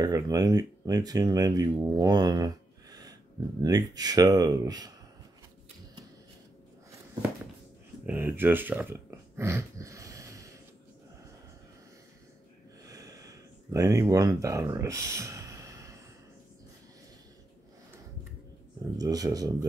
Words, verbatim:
nineteen ninety-one, Nick Chubb. And I just dropped it. ninety-one Donruss. This has some